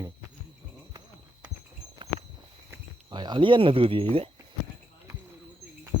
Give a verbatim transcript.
අලියන්න නැතුව තියෙයිද?